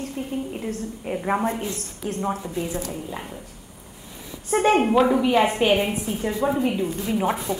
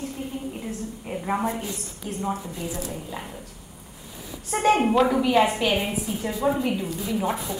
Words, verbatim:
speaking, it is uh, grammar is, is not the base of any language. So then what do we as parents, teachers, what do we do? Do we not focus